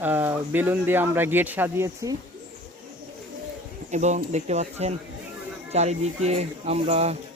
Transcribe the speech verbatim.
balloon দিয়ে আমরা gate সাজিয়েছি এবং দেখতে পাচ্ছেন চারিদিকে আমরা